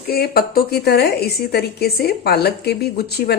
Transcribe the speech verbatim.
के पत्तों की तरह इसी तरीके से पालक के भी गुच्छी बना